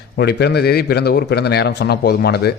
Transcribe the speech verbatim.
உங்களுடைய பிறந்த தேதி, பிறந்த ஊர், பிறந்த நேரம் சொன்னால் போதுமானது.